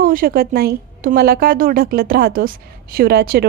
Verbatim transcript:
होऊ शकत नाही. तू मला का दूर ढकलत राहतोस? शिवराजचे